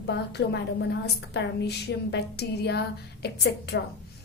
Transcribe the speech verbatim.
Chlamydomonas, Paramecium, bacteria, et cetera.